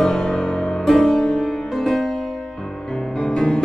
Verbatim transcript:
(no speech)